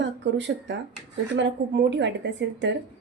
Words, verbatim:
भाग करू शकता. जर तुम्हाला खूप मोठी वाटत असेल तर